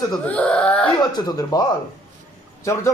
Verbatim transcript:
তোদের কি হচ্ছে তোদের বল?